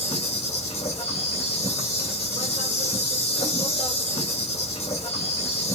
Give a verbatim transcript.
(no speech)